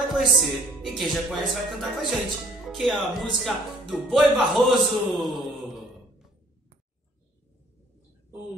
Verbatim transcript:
vai conhecer. E quem já conhece vai cantar com a gente, que é a música do Boi Barroso.